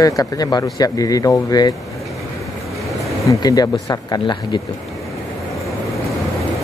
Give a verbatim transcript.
Katanya baru siap direnovate. Mungkin dia besarkan lah gitu.